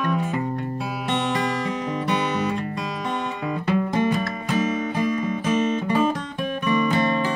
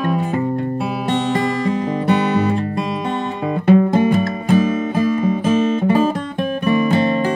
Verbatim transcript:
(no speech)